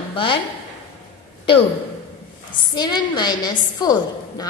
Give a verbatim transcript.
number two. seven minus four. Now